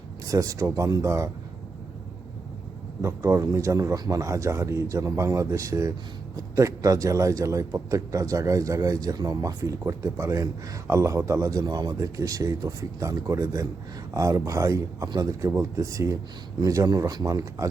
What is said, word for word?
শ্রেষ্ঠ বান্দা ডক্টর মিজানুর রহমান আজাহারি যেন বাংলাদেশে প্রত্যেকটা জেলায় জেলায় প্রত্যেকটা জায়গায় জায়গায় যেন মাহফিল করতে পারেন, আল্লাহ তাআলা যেন আমাদেরকে সেই তৌফিক দান করে দেন। আর ভাই আপনাদেরকে বলতেছি, মিজানুর রহমান